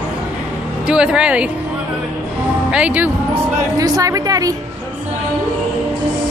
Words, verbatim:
Do it with Riley. Riley, do, do slide with Daddy.